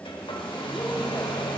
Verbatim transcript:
(no speech)